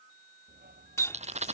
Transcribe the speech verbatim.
(no speech)